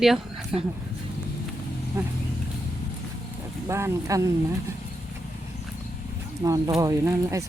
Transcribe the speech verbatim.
เดียวบ้านกันนะนอนรออยู่นั่นไอ้